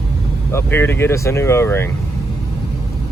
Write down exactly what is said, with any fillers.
Up here to get us a new O-ring.